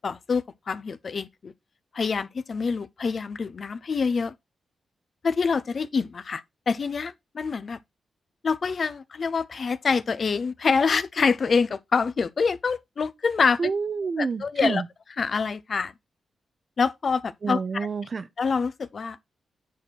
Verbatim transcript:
ต่อสู้กับความหิวตัวเองคือพยายามที่จะไม่ลุกพยายามดื่มน้ำให้เยอะๆเพื่อที่เราจะได้อิ่มอะค่ะแต่ทีเนี้ยมันเหมือนแบบเราก็ยังเขาเรียกว่าแพ้ใจตัวเองแพ้ร่างกายตัวเองกับความหิวก็ยังต้องลุกขึ้นมาอืเพื่อเปิดตู้มเย็นแล้วก็ค่ะต้องหาอะไรทานแล้วพอแบบพอ๋ออทานเสร็จค่ะแล้วเรารู้สึกว่า